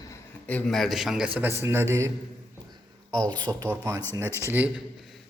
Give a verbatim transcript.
Ev Mərdəkan qəsəbəsindədir. altı sot torpağın içində tikilib.